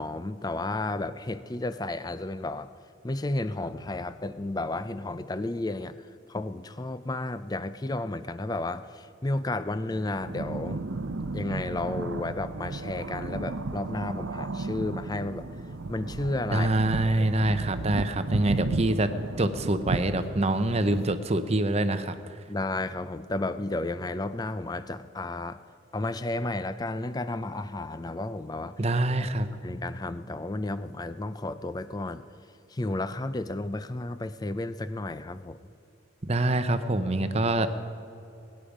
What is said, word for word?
อมแต่ว่าแบบเห็ดที่จะใส่อาจจะเป็นแบบว่าไม่ใช่เห็ดหอมไทยครับเป็นแบบว่าเห็ดหอมอิตาลีอะไรเงี้ยเพราะผมชอบมากอยากให้พี่ลองเหมือนกันถ้าแบบว่ามีโอกาสวันหนึ่งอ่ะเดี๋ยวยังไงเราไว้แบบมาแชร์กันแล้วแบบรอบหน้าผมหาชื่อมาให้มันแบบมันชื่ออะไรได้ได้ครับได้ครับยังไงเดี๋ยวพี่จะจดสูตรไว้เดี๋ยวน้องอย่าลืมจดสูตรพี่ไว้ด้วยนะครับได้ครับผมแต่แบบเดี๋ยวยังไงรอบหน้าผมอาจจะอ่าเอามาแชร์ใหม่ละกันเรื่องการทำอาหารนะว่าผมแบบว่าได้ครับในการทำแต่ว่าวันนี้ผมอาจจะต้องขอตัวไปก่อนหิวแล้วครับเดี๋ยวจะลงไปข้างล่างไปเซเว่นสักหน่อยครับผมได้ครับผมยังไงก็